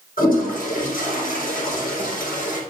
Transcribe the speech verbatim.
(no speech)